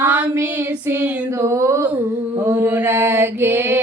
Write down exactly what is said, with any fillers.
आम्ही सिंदूर गे